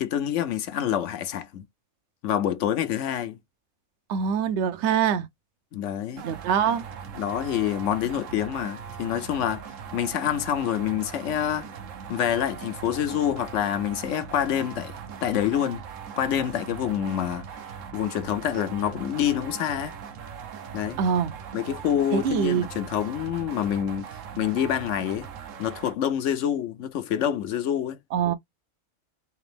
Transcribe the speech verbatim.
Thì tôi nghĩ là mình sẽ ăn lẩu hải sản vào buổi tối ngày thứ hai. Ồ, được ha. Đấy, Được đó. đó thì món đấy nổi tiếng mà. Thì nói chung là mình sẽ ăn xong rồi mình sẽ về lại thành phố Jeju, hoặc là mình sẽ qua đêm tại tại đấy luôn. Qua đêm tại cái vùng mà vùng truyền thống, tại là nó cũng đi nó cũng xa ấy. Đấy, Ờ, mấy cái thế khu thiên nhiên thì truyền thống mà mình mình đi ban ngày ấy, nó thuộc đông Jeju, nó thuộc phía đông của Jeju ấy. ờ,